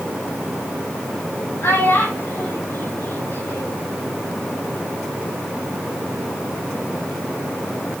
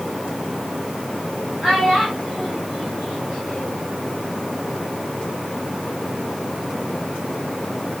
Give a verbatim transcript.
I actually need to.